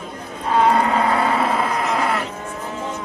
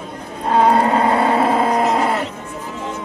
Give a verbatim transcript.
(no speech)